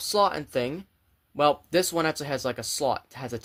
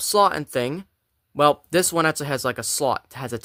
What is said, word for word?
slot and thing, well, this one actually has like a slot, it has a